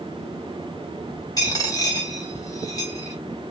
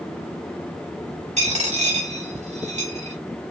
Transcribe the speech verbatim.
(no speech)